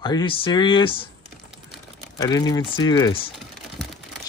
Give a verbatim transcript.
Are you serious? I didn't even see this.